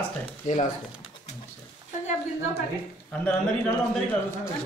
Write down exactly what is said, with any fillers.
Last है ये last है। सर आप गिर जाओ पैकेट अंदर अंदर ही डालो अंदर ही डालो।